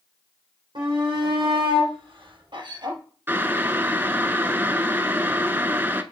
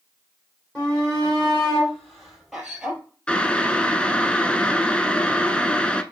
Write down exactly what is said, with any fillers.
(no speech)